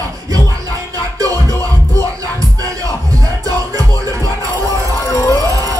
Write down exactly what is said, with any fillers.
You are lying that door, do and Portland smell you. Let down the bullet on the wall.